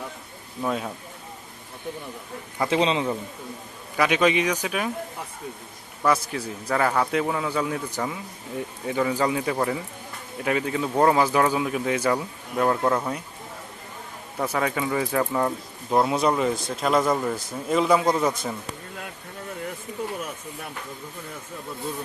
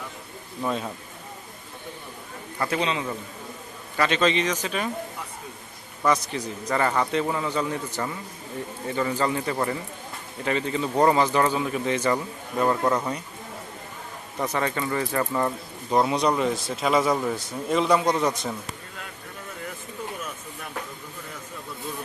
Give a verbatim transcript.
নয় হাত হাতে বোনানো জাল। কাঠে কয় কেজি আছে এটা? পাঁচ কেজি। যারা হাতে বোনানো জাল নিতে চান এই ধরনের জাল নিতে পারেন। এটার ভিতরে কিন্তু বড় মাছ ধরার জন্য কিন্তু এই জাল ব্যবহার করা হয়। তাছাড়া এখানে রয়েছে আপনার ধর্মজাল রয়েছে, ঠেলা জাল রয়েছে। এগুলোর দাম কত যাচ্ছেন?